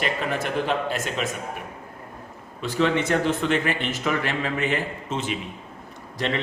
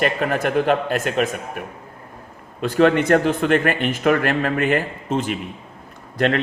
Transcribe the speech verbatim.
Check करना चाहते हो तो आप ऐसे कर सकते हो। उसके बाद नीचे आप दोस्तों देख रहे हैं इंस्टॉल रैम मेमोरी है टू जी बी। जनरली